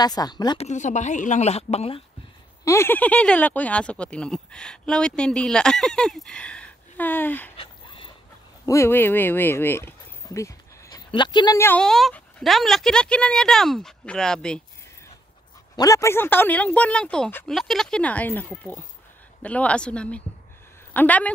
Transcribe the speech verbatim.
atas ah. Malapit na sa bahay. Ilang lahakbang lang. Dala ko yung aso ko. Tingnan mo. Lawit na yung dila. ah. Wait, wait, wait, wait, wait. Laki na niya oh. Dam, laki-laki na niya dam. Grabe. Wala pa isang taon. Ilang buwan lang to. Laki-laki na. Ay naku po. Dalawa aso namin. Ang daming